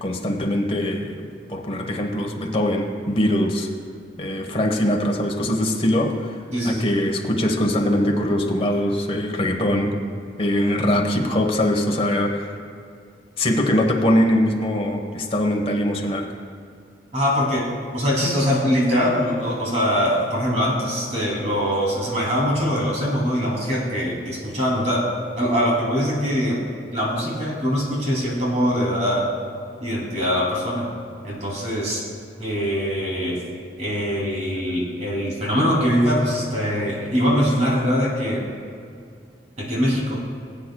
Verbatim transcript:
constantemente, por ponerte ejemplos, Beethoven, Beatles, eh, Frank Sinatra, ¿sabes? Cosas de ese estilo, Sí, a sí, que escuches constantemente corridos tumbados, eh, reggaetón, eh, rap, hip hop, ¿sabes? O sea, siento que no te pone en el mismo estado mental y emocional. ajá, porque, o sea, chis- o sea, literal, o, o sea, por ejemplo, antes este, los, se manejaba mucho lo de los emos, ¿no? Y la música que, que escuchaban, o sea, a, a lo que puede decir que la música que uno escuche de cierto modo le da identidad a la persona. Entonces, eh, el, el fenómeno que ahorita, pues, este, iba a mencionar era de que aquí en México